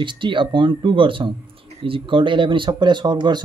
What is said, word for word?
sixty upon two गर्छौं is equal to यसलाई पनि सबैलाई सल्भ गर्छौं